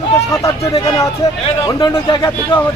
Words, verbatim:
সাত আট জন এখানে আছে, অন্যান্য জায়গা থেকেও